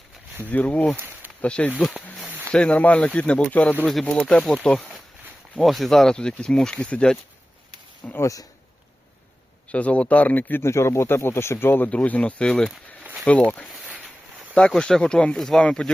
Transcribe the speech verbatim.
зірву. Та ще й, ще й нормально квітне, бо вчора, друзі, було тепло, то ось і зараз тут якісь мушки сидять. Ось. Ще золотарний квітне, вчора було тепло, то ще бджоли, друзі, носили пилок. Також ще хочу вам з вами поділитися.